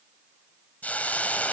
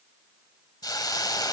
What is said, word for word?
(no speech)